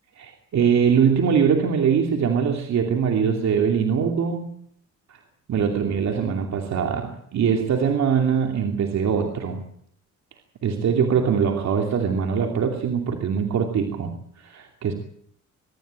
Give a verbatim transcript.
Eh, el último libro que me leí se llama Los siete maridos de Evelyn Hugo. Me lo terminé la semana pasada y esta semana empecé otro. Este yo creo que me lo acabo esta semana o la próxima porque es muy cortico, que es